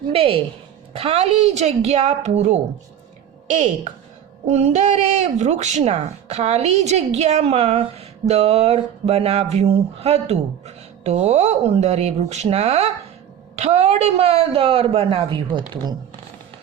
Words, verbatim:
બે. ખાલી જગ્યા પૂરો. એક. ઉંદરે વૃક્ષના ખાલી જગ્યામાં દર બનાવ્યું હતું. તો ઉંદરે વૃક્ષના થડમાં દર બનાવ્યું હતું.